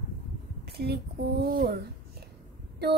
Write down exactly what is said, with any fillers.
Likod.